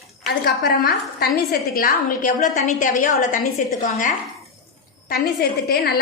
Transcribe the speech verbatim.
அதுக்கப்புறமா தண்ணி சேர்த்துக்கலாம். உங்களுக்கு எவ்வளோ தண்ணி தேவையோ அவ்வளோ தண்ணி சேர்த்துக்கோங்க. தண்ணி சேர்த்துட்டு நல்லா